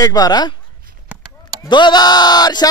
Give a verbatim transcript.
एक बार, हाँ, दो बार।